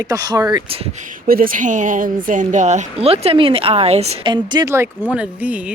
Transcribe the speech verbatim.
like the heart with his hands and uh, looked at me in the eyes and did like one of these.